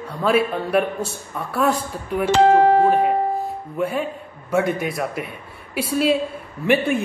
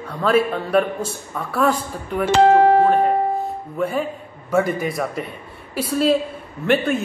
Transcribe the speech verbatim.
हमारे अंदर उस आकाश तत्व के जो गुण है वह बढ़ते जाते हैं। इसलिए मैं तो